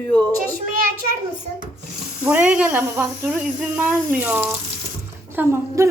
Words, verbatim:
Çeşmeyi açar mısın? Buraya gel ama bak Duru izin vermiyor. Tamam dur.